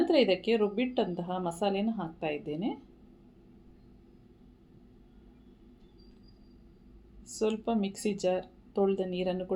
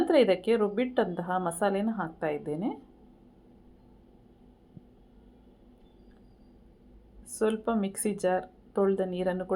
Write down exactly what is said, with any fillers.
ನಂತರ ಇದಕ್ಕೆ ರುಬ್ಬಿಟ್ಟಂತಹ ಮಸಾಲೆನ ಹಾಕ್ತಾ ಇದ್ದೇನೆ. ಸ್ವಲ್ಪ ಮಿಕ್ಸಿ ಜಾರ್ ತೊಳೆದ ನೀರನ್ನು ಕೂಡ